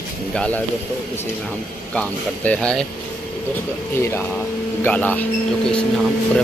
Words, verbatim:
गाला है दोस्तों, इसी में हम काम करते हैं दोस्तों। ये रहा गाला जो कि इसमें हम पूरे